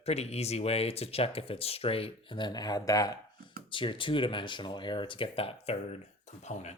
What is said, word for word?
pretty easy way to check if it's straight, and then add that to your two-dimensional error to get that third component.